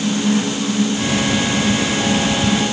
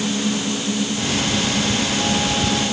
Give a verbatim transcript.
(no speech)